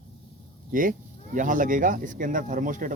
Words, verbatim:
ये यहाँ लगेगा, इसके अंदर थर्मोस्टेट